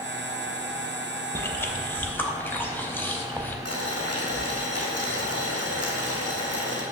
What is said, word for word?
(no speech)